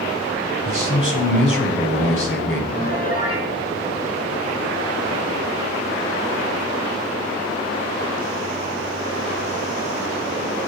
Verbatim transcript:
He seems so miserable when I say wait.